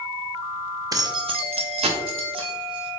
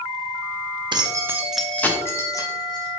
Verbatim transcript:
(no speech)